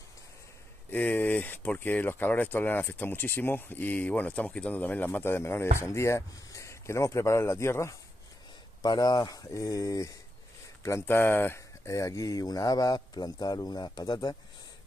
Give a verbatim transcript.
eh, porque los calores estos le han afectado muchísimo. Y bueno, estamos quitando también las matas de melones y de sandía. Queremos preparar la tierra para eh, plantar eh, aquí unas habas, plantar unas patatas,